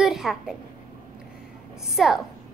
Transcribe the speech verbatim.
could happen. So